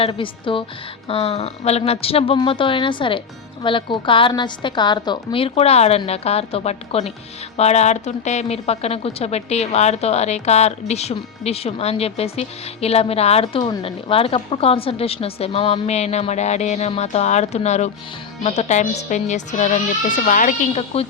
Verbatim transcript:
నడిపిస్తూ వాళ్ళకి నచ్చిన బొమ్మతో అయినా సరే, వాళ్ళకు కార్ నచ్చితే కార్తో మీరు కూడా ఆడండి. ఆ కార్తో పట్టుకొని వాడు ఆడుతుంటే మీరు పక్కన కూర్చోబెట్టి వాడితో అరే కార్ డిష్యూమ్ డిష్యూమ్ అని చెప్పేసి ఇలా మీరు ఆడుతూ ఉండండి. వాడికి అప్పుడు కాన్సన్ట్రేషన్ వస్తుంది. మా మమ్మీ అయినా మా డాడీ అయినా మాతో ఆడుతున్నారు, మాతో టైం స్పెండ్ చేస్తున్నారు అని చెప్పేసి వాడికి ఇంకా